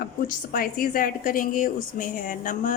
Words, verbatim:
अब कुछ spices add करेंगे, उसमें है नमक,